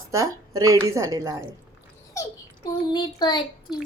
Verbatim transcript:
Ready झालेला आहे.